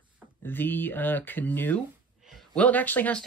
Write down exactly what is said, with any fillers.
the uh, canoe. Well, it actually has to